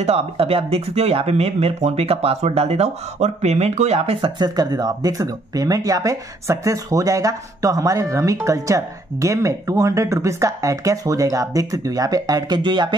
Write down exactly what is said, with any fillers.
तो अभी आप देख सकते हो यहाँ पे मैं मेरे फोन पे का पासवर्ड डाल देता हूँ और पेमेंट को यहाँ पे सक्सेस कर देता हूँ। आप देख सकते हो पेमेंट यहाँ पे सक्सेस हो जाएगा तो हमारे रमी कल्चर गेम में टू हंड्रेड रुपीज का एड कैश हो जाएगा। आप देख सकते हो यहाँ पे एड कैश जो यहाँ पे